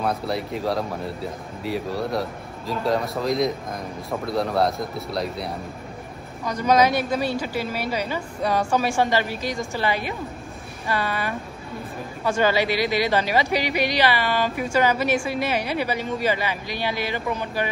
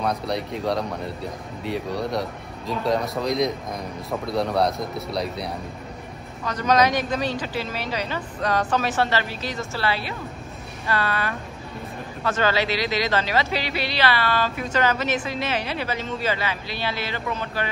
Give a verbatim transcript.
समाजको लागि के गरौँ भनेर दिएको हो र जुन कुरामा सबैले सपोर्ट गर्नु भएको छ त्यसको लागि चाहिँ हामी हजुर मलाई नि एकदमै इन्टरटेनमेन्ट हैन समय सन्दर्भिकै जस्तो लाग्यो हजुरहरूलाई धेरै धेरै धन्यवाद फेरि फेरि फ्युचरमा पनि यसरी नै हैन नेपाली मुभीहरूलाई हामीले यहाँ लिएर प्रमोट गरेर